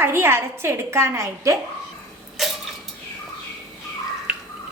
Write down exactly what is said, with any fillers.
അരി അരച്ചെടുക്കാനായിട്ട്